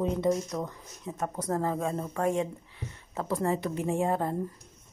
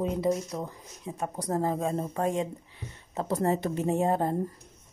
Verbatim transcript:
kunin daw ito. Tapos na nag ano, bayad. Tapos na ito binayaran.